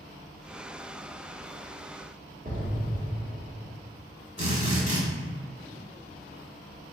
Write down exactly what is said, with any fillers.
(no speech)